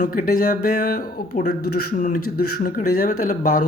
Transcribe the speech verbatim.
কেটে যাবে, ওপরের দুটো শূন্য নিচের দুটো শূন্য কেটে যাবে, তাহলে বারো